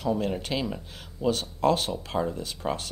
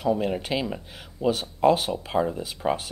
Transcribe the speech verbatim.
home entertainment was also part of this process.